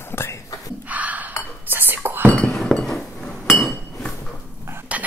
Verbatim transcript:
montrer. Ah, ça c'est quoi? T'en